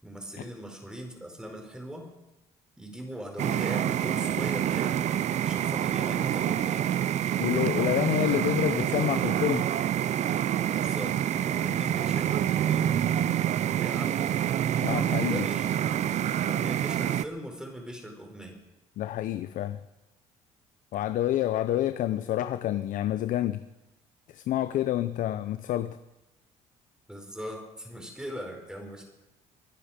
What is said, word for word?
الممثلين المشهورين في الافلام الحلوه يجيبوا ادوات دور صغير كده عشان خاطر يغني. وال- والاغاني هي اللي تضرب بتسمع في الفيلم. بالظبط. انت شايف اه حقيقي. الاغنيه بيشهر الفيلم والفيلم بيشهر الاغنيه. ده حقيقي فعلا. وعدوية وعدوية كان بصراحة كان يعني مزاجنجي، تسمعه كده وانت متسلطن. بالظبط. مشكله كان مش